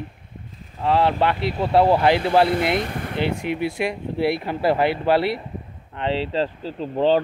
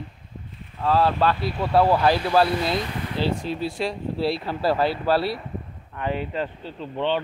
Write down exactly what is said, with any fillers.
আর বাকি কোথাও হাইট বালি নেই এই সি বিচে, শুধু এইখানটায় হাইট বালি। আর এটা একটু ব্রড